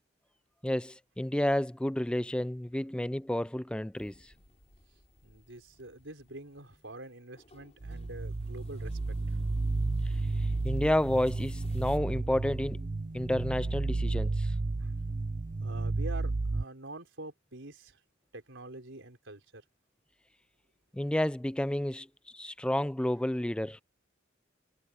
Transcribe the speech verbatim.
Yes, India has good relation with many powerful countries. This uh, this bring foreign investment and uh, global respect. India's voice is now important in international decisions. Uh, we are uh, known for peace, technology, and culture. India is becoming a s- strong global leader.